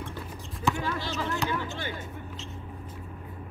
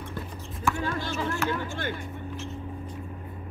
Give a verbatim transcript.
Tuloy.